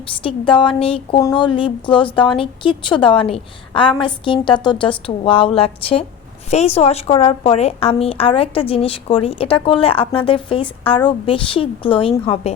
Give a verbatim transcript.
Lipstick দেওয়া নেই, কোনো লিপ গ্লস দেওয়া নেই, কিচ্ছু দেওয়া নেই। আর আমার স্কিনটা তো জাস্ট ওয়াও লাগছে। ফেস ওয়াশ করার পরে আমি আরও একটা জিনিস করি, এটা করলে আপনাদের ফেস আরও বেশি গ্লোয়িং হবে।